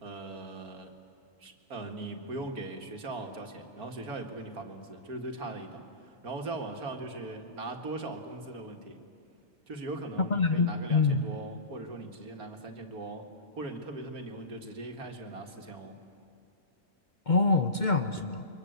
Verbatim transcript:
呃呃，你不用给学校交钱，然后学校也不给你发工资，这是最差的一档。然后再往上就是拿多少工资的问题，就是有可能你可以拿个两千嗯，多，或者说你直接拿个三千多，或者你特别特别牛，你就直接一开始就拿四千欧。哦，这样的是吗？